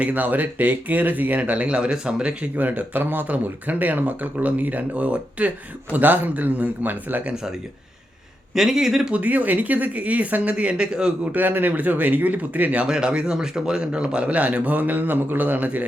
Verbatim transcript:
അവരെ take care ചെയ്യാനായിട്ട് അല്ലെങ്കിൽ അവരെ സംരക്ഷിക്കുവാനായിട്ട് എത്രമാത്രം ഉത്കണ്ഠയാണ് മക്കൾക്കുള്ളതെന്ന് ഈ രണ്ട് ഒറ്റ ഉദാഹരണത്തിൽ നിന്ന് നിങ്ങൾക്ക് മനസ്സിലാക്കാൻ സാധിക്കും. എനിക്ക് ഇതൊരു പുതിയ എനിക്കിത് ഈ സംഗതി എൻ്റെ കൂട്ടുകാരനെ വിളിച്ചപ്പോൾ എനിക്ക് വലിയ പുത്തിരിയാണ്. ഞാൻ പറയാം, ഇത് നമ്മൾ ഇഷ്ടംപോലെ കണ്ടുള്ള പല പല അനുഭവങ്ങളിൽ നിന്ന് നമുക്കുള്ളതാണ് ചില